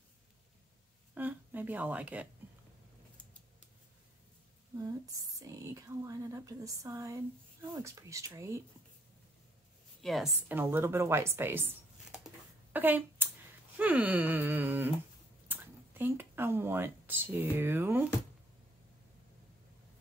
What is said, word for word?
Uh, maybe I'll like it. Let's see, kind of line it up to the side. That looks pretty straight. Yes, and a little bit of white space. Okay. Hmm. I think I want to